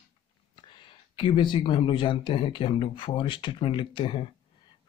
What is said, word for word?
Q basic में हम लोग जानते हैं कि हम लोग फॉर स्टेटमेंट लिखते हैं।